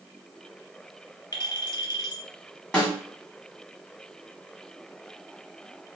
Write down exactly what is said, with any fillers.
(no speech)